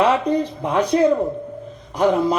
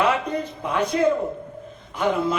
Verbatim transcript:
ಭಾಷೆಯ ಭಾಷೆ ಇರ್ಬೋದು, ಆದ್ರೆ